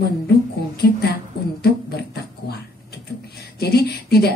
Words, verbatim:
mendukung kita untuk bertakwa gitu. Jadi tidak